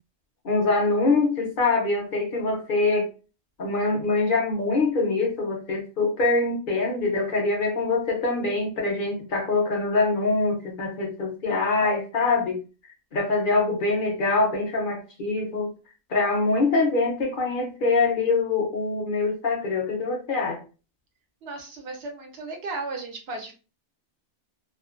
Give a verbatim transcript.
uns anúncios, sabe? Eu sei que você man- manja muito nisso, você super entende. Eu queria ver com você também, para a gente estar colocando os anúncios nas redes sociais, sabe? Para fazer algo bem legal, bem chamativo, para muita gente conhecer ali o, o meu Instagram. O que que você acha? Nossa, isso vai ser muito legal. A gente pode